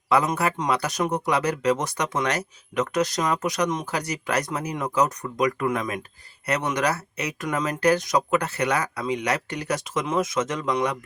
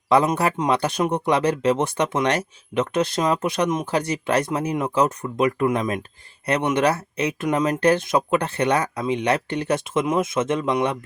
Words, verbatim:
পালংঘাট মাতাসংঘ ক্লাবের ব্যবস্থাপনায় doctor Shyamaprasad Mukherjee prize money knockout football tournament. হ্যাঁ বন্ধুরা, এই টুর্নামেন্টের সবকটা খেলা আমি লাইভ টেলিকাস্ট করবো সজল বাংলা